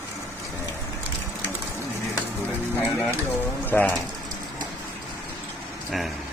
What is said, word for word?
ใช่อ่า